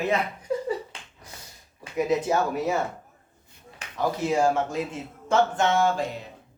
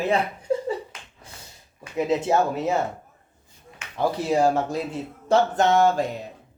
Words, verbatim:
nha. Ok, địa chỉ áo của mình nhá. Áo kia mặc lên thì toát ra vẻ